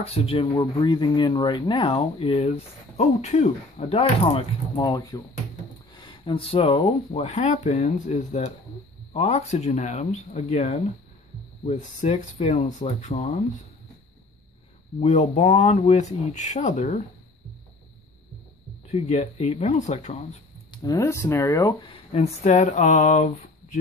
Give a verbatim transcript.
oxygen we're breathing in right now is O two, a diatomic molecule. And so what happens is that oxygen atoms, again, with six valence electrons, will bond with each other to get eight valence electrons. And in this scenario, instead of